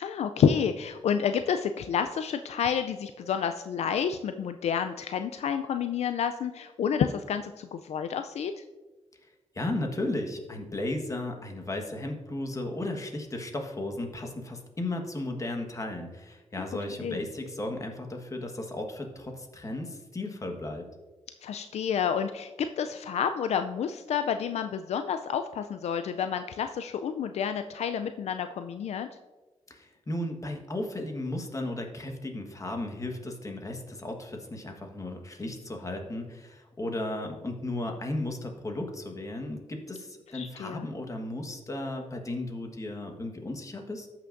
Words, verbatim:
Ah, okay. Und äh, gibt es so klassische Teile, die sich besonders leicht mit modernen Trendteilen kombinieren lassen, ohne dass das Ganze zu gewollt aussieht? Ja, natürlich. Ein Blazer, eine weiße Hemdbluse oder schlichte Stoffhosen passen fast immer zu modernen Teilen. Ah, Ja, gute solche Idee. Basics sorgen einfach dafür, dass das Outfit trotz Trends stilvoll bleibt. Verstehe. Und gibt es Farben oder Muster, bei denen man besonders aufpassen sollte, wenn man klassische und moderne Teile miteinander kombiniert? Nun, bei auffälligen Mustern oder kräftigen Farben hilft es, den Rest des Outfits nicht einfach nur schlicht zu halten oder und nur ein Muster pro Look zu wählen. Gibt es denn Verstehe. Farben oder Muster, bei denen du dir irgendwie unsicher bist?